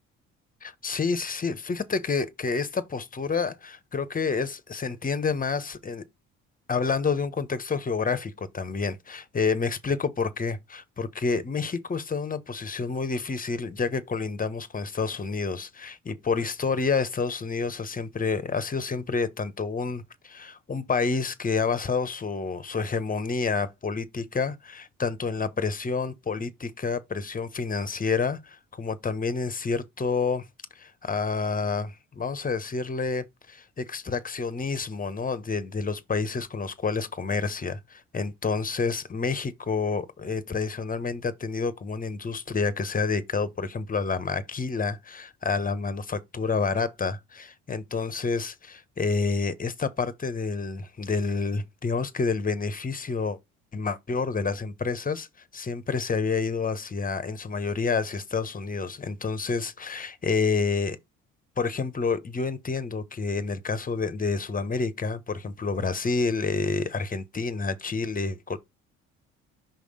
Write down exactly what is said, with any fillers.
Sí, sí, sí. Fíjate que, que esta postura creo que es, se entiende más en- hablando de un contexto geográfico también. Eh, me explico por qué. Porque México está en una posición muy difícil ya que colindamos con Estados Unidos. Y por historia, Estados Unidos ha siempre, ha sido siempre tanto un un país que ha basado su, su hegemonía política tanto en la presión política, presión financiera, como también en cierto, ah, vamos a decirle, extraccionismo, ¿no? De, de los países con los cuales comercia. Entonces, México eh, tradicionalmente ha tenido como una industria que se ha dedicado, por ejemplo, a la maquila, a la manufactura barata. Entonces, eh, esta parte del, del, digamos que del beneficio mayor de las empresas siempre se había ido hacia, en su mayoría, hacia Estados Unidos. Entonces, eh, por ejemplo, yo entiendo que en el caso de, de Sudamérica, por ejemplo, Brasil, eh, Argentina, Chile,